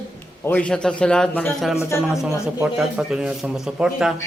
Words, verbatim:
Okay, shoutout sa lahat. Maraming salamat sa mga sumusuporta at patuloy na sumusuporta.